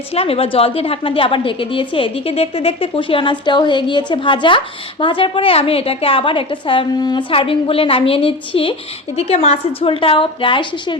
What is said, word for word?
ছিলাম। এবার জল দিয়ে ঢাকনা দিয়ে আবার ঢেকে দিয়েছি। এদিকে দেখতে দেখতে কুশি আনাজটাও হয়ে গিয়েছে ভাজা। ভাজার পরে আমি এটাকে আবার একটা সার্ভিং বলে নামিয়ে নিচ্ছি। এদিকে মাছের ঝোলটাও প্রায় শেষের